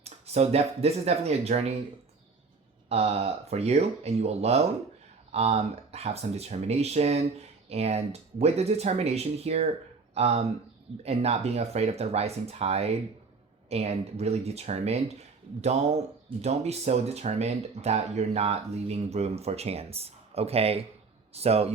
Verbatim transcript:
So def- this is definitely a journey uh, for you and you alone. Um, have some determination. And with the determination here, um, and not being afraid of the rising tide and really determined, don't don't be so determined that you're not leaving room for chance. Okay? So